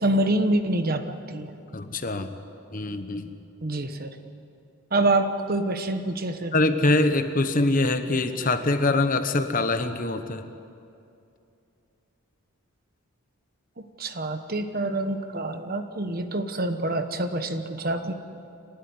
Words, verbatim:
Submarine भी नहीं जा पाती है। अच्छा। हम्म हम्म। जी सर। अब आप कोई क्वेश्चन पूछे सर। सर एक है, एक क्वेश्चन ये है कि छाते का रंग अक्सर काला ही क्यों होता है? छाते का रंग काला, तो ये तो सर बड़ा अच्छा क्वेश्चन पूछा आपने।